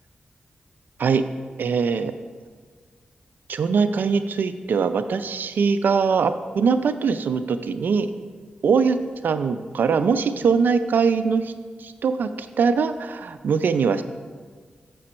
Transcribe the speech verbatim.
はい。えー、町内会については、私がアナパートに住むときに、大家さんから、もし町内会の人が来たら、無限には